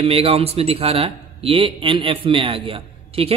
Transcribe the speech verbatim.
Mega ohms में दिखा रहा है, ये एन एफ में आ गया। ठीक है,